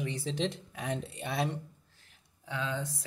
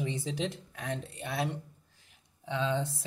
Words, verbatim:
reset it, and I'm uh,